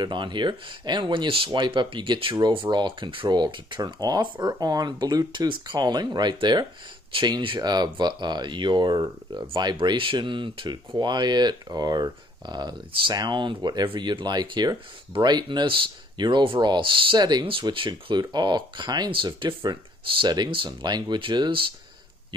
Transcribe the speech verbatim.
on here, and when you swipe up you get your overall control to turn off or on Bluetooth calling right there, change of uh, your vibration to quiet or uh, sound, whatever you'd like here, brightness, your overall settings, which include all kinds of different settings and languages,